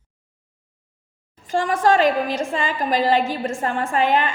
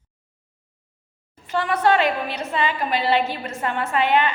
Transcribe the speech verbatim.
Selamat sore pemirsa, kembali lagi bersama saya